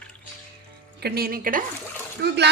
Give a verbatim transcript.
ఇక్కడ నేను ఇక్కడ టూ గ్లాస్